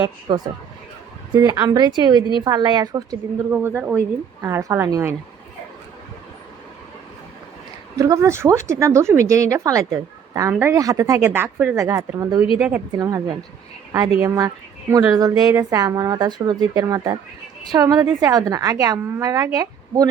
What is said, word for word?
এক বছর যেদিন আমরাই চাই ওই দিনই ফালাই, আর ষষ্ঠীর দিন দুর্গাপূজার ওই দিন আর ফালানি হয় না। দুর্গাপূজার ষষ্ঠী না দশমীর দিন এটা ফালাইতে হয়, তা আমরা হাতে থাকে দাগ ফেটে থাকে হাতের মধ্যে, ওইটি দেখাতেছিলাম হাজব্যান্ড। আর দিকে মা মোটর জল দিয়ে দিয়েছে আমার মাথা, সুরজিতের মাথা, সবার মাথা দিয়েছে। না আগে আমার আগে বোন